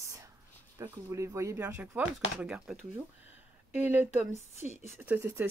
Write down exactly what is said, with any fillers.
J'espère que vous les voyez bien à chaque fois parce que je regarde pas toujours. Et le tome six,